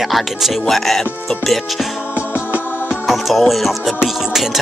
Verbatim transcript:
I can say whatever, bitch. I'm falling off the beat, you can tell.